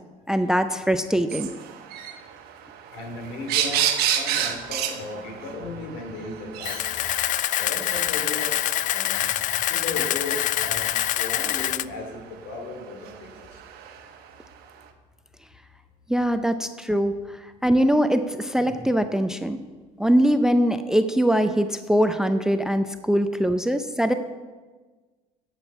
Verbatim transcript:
and that's frustrating. And the media sometimes talk about people only when they is the time. But also they are uh, people who go and go on living as if the problem does not exist. Yeah, that's true. And you know, it's selective attention. Only when A Q I hits four hundred and school closes, suddenly